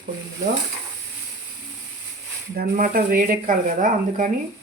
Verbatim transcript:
ఇందులో ఇదన్నమాట వేడెక్కాలి కదా, అందుకని